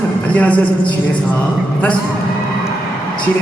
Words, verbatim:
안녕하세요. 저는 진해성. 다시.